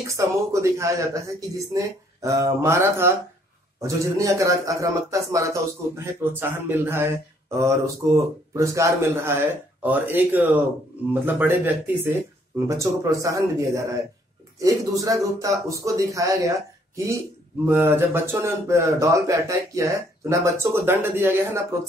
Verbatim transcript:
एक समूह को दिखाया जाता है कि जिसने आ, मारा था और जो जितनी आक्रामकता से मारा था उसको उतना ही प्रोत्साहन मिल रहा है और उसको पुरस्कार मिल रहा है, और एक मतलब बड़े व्यक्ति से बच्चों को प्रोत्साहन भी दिया जा रहा है। एक दूसरा ग्रुप था, उसको दिखाया गया कि जब बच्चों ने डॉल पे अटैक किया है तो ना बच्चों को दंड दिया गया है ना प्रोत्साहन